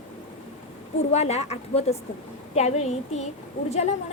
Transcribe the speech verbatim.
पूर्वाला आठवत असतं. त्यावेळी ती ऊर्जाला म्हणत